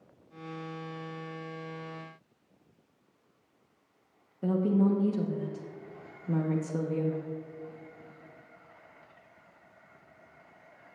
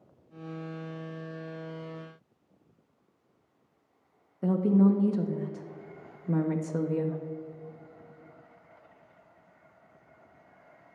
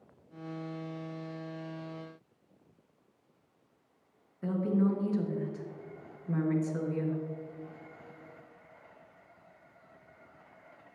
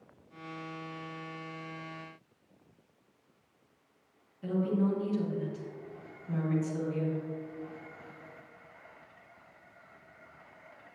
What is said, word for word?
There'll be no need of that, murmured Sylvia.